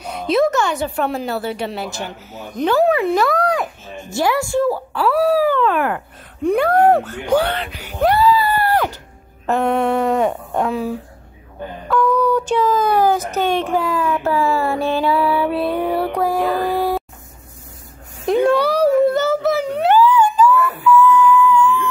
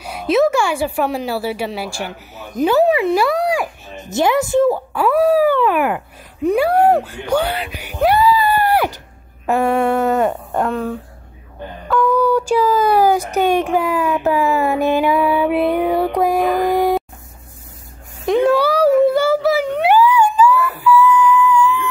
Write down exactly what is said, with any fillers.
You guys are from another dimension. No, we're not. Yes, you are. No, we're not. Uh, um, I'll just take that banana real quick. No, the banana.